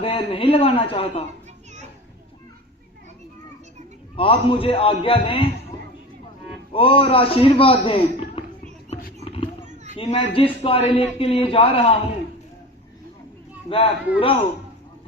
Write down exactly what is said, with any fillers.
देर नहीं लगाना चाहता, आप मुझे आज्ञा दें और आशीर्वाद दें कि मैं जिस कार्य के लिए जा रहा हूं वह पूरा हो।